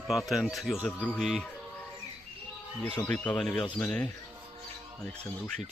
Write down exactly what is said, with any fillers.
Patent Jozef druhý. Nie som pripravený viac menej a nechcem rušiť